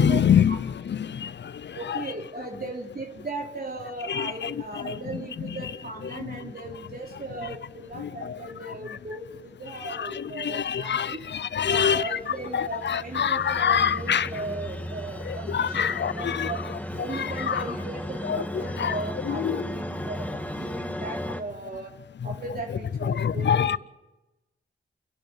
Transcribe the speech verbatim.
Okay, uh, they'll dip that uh, I, uh, idol into that farmland and they'll just uh, fill up and then they'll go to the uh, land and uh, they'll uh, kind of uh, make uh, uh, cultivate that area. Only then they'll get the water uh, and keep uh, doing that uh, after that ritual.